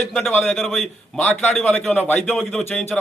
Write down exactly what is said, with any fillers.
వాళ్ళ దగ్గర పోయి మాట్లాడి వాళ్ళకి ఏమైనా వైద్యం వైద్యం చేయించడం